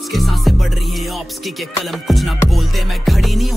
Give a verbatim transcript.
के सांसें बढ़ रही हैं ऑप्स की के कलम कुछ ना बोल दे मैं खड़ी नहीं